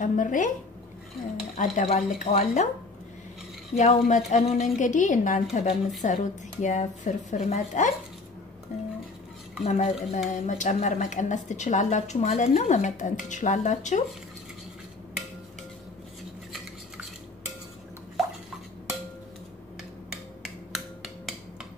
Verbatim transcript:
ጨምሬ አደባልቀዋለሁ ያው መጠኑን እንግዲህ እናንተ በመሰሩት የፍርፍር መጠን መጨመር መቀነስ ትችላላችሁ ማለት ነው መመጠን ትችላላችሁ